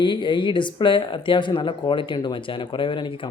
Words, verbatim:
ഈ ഈ ഡിസ്പ്ലേ അത്യാവശ്യം നല്ല ക്വാളിറ്റി ഉണ്ട് മച്ചാനെ. കുറേ പേര് എനിക്ക്